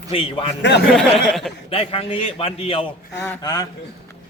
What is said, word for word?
สี่วัน ได้ครั้งนี้วันเดียวนะ